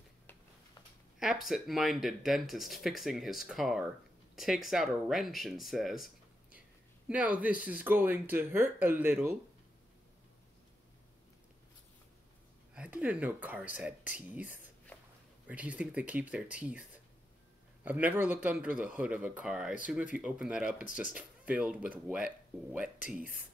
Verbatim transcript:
Absent-minded dentist fixing his car takes out a wrench and says, "Now this is going to hurt a little." I didn't know cars had teeth. Where do you think they keep their teeth? I've never looked under the hood of a car. I assume if you open that up, it's just filled with wet, wet teeth.